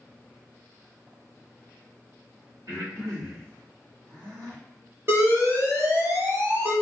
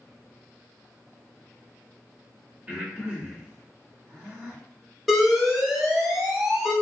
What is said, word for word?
(no speech)